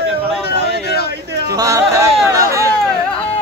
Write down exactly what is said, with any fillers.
बड़ा होता है